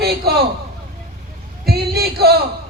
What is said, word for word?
को, दिल्ली को